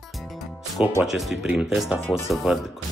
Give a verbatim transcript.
Scopul acestui prim test a fost să văd